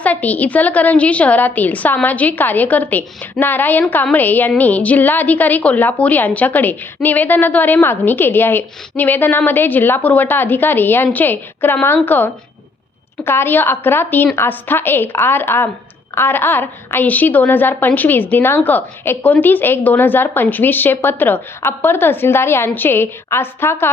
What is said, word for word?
साठी इचलकरंजी शहरातील सामाजिक कार्यकर्ते नारायण कांबळे यांनी जिल्हा अधिकारी कोल्हापूर यांच्याकडे निवेदनाद्वारे मागणी केली आहे। निवेदनामध्ये जिल्हा पुरवठा अधिकारी यांचे क्रमांक कार्य अकरा तीन आस्था एक आर आर आर आर ऐंशी दोन हजार पंचवीस दिनांक एकोणतीस एक दोन हजार पंचवीस चे पत्र अप्पर तहसीलदार यांचे आस्था